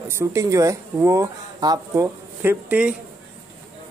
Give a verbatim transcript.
shooting जो है वो आपको फिफ्टी